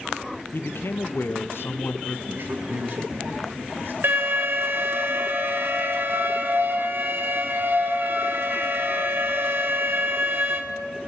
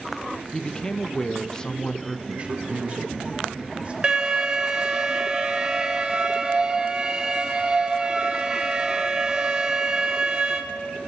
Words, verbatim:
He became aware someone urgent prepared him.